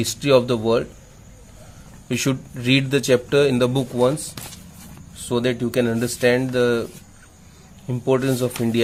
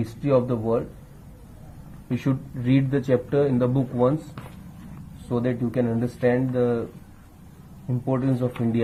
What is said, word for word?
history of the world. You should read the chapter in the book once so that you can understand the importance of India.